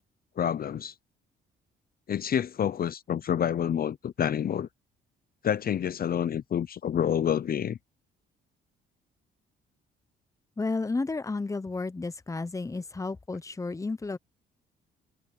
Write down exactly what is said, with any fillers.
problems. It shifts focus from survival mode to planning mode. That changes alone improves overall well-being. Well, another angle worth discussing is how culture influences